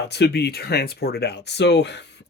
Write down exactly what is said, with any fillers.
to be transported out. So